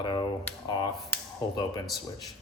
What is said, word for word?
auto off, hold open switch.